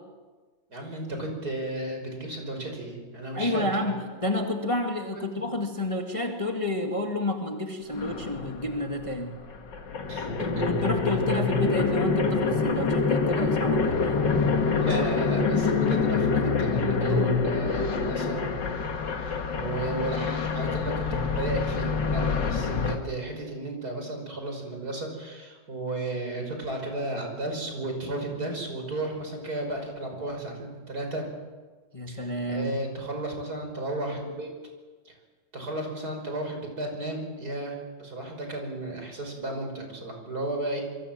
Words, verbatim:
يا عم انت كنت بتجيب سندوتشات ايه؟ انا مش ايوه يا فاكر. عم، ده انا كنت بعمل كنت باخد السندوتشات، تقول لي بقول لامك ما تجيبش سندوتش من الجبنه ده تاني. كنت رحت قلت لها في البيت، قالت لي هو انت بتاخد السندوتشات دي اكلها لاصحابك ولا ايه؟ لا لا لا لا، بس بجد انا فكرت ايام جو المدرسه و- والحاجات اللي انا كنت بتضايق فيها. لا بس بجد حته ان انت مثلا تخلص المدرسه وتطلع كده على الدرس وتفوت الدرس وتروح مثلا كده بقى تلعب كوره ساعتين ثلاثه. يا سلام. اه تخلص مثلا تروح البيت، تخلص مثلا تروح البيت بقى تنام. يا بصراحه ده كان احساس بقى ممتع بصراحه، اللي هو بقى إيه،